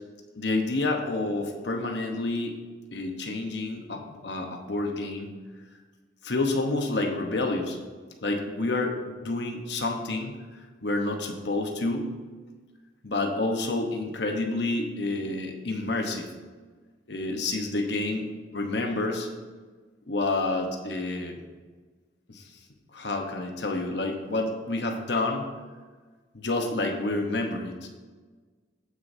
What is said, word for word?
The idea of permanently uh, changing a, a a board game feels almost like rebellious. Like we are doing something we're not supposed to, but also incredibly uh, immersive, uh, since the game remembers what, uh, how can I tell you, like what we have done, just like we remember it.